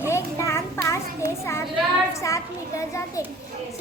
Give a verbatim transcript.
वेग लहान पाच ते सात सात मीटर जाते.